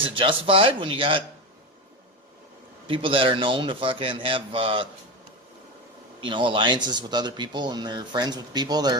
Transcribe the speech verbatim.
Is it justified when you got people that are known to fucking have, uh, you know, alliances with other people and they're friends with people that are